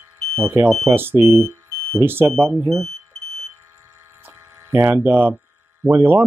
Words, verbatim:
Okay, I'll press the reset button here. And uh, when the alarm